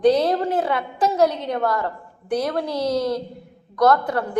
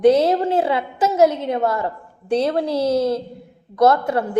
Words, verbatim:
దేవుని రక్తం కలిగిన వారం, దేవుని గోత్రం,